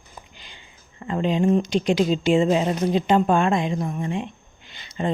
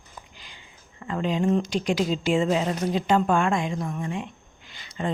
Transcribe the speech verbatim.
അവിടെയാണ് ടിക്കറ്റ് കിട്ടിയത്. വേറെ ഒന്നും കിട്ടാൻ പാടായിരുന്നു. അങ്ങനെ